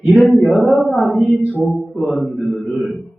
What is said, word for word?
이런 여러 가지 조건들을